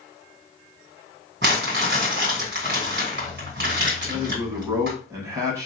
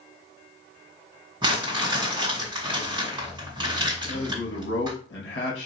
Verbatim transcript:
That is with a rope and hatch